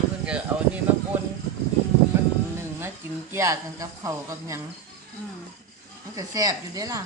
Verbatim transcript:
เพิ่นก็เอานี่มาปนหนึ่งมากินเกี้ยกันกับข้าวกับหยังมันก็แซ่บอยู่เด้ล่ะ